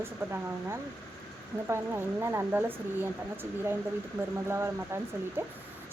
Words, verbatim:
சந்தோஷப்பட்டாங்க அவங்க. இந்த பையனுங்க என்ன நடந்தாலும் சரி என் தங்கச்சி வீரா இந்த வீட்டுக்கு மருமகளாக வர மாட்டான்னு சொல்லிட்டு